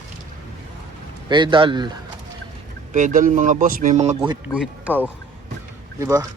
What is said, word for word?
Pedal. Pedal mga boss, may mga guhit-guhit pa oh. 'Di ba?